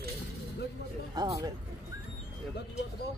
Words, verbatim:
Ah, okay.